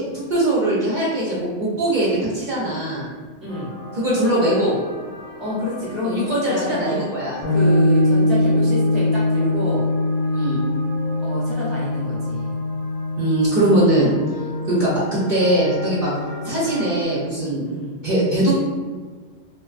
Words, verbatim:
투표소를 이렇게 하얗게 이제 못, 못 보게 이렇게 딱 치잖아. 음. 그걸 둘러매고. 어, 그렇지. 그러면 유권자를 찾아다니는 거야. 그 전자개표 시스템 딱 들고, 음. 어, 찾아다니는 거지. 음, 그러면은, 그러니까 막 그때 갑자기 막 사진에 무슨 배, 배도